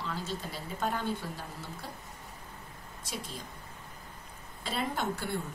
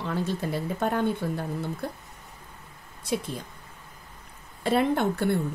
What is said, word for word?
ആണെങ്കിൽ തന്നെ അതിന്റെ പാരാമീറ്റർ എന്താണെന്ന് നമുക്ക് ചെക്ക് ചെയ്യാം. രണ്ട് ഔട്ട്കമേ ഉള്ളൂ.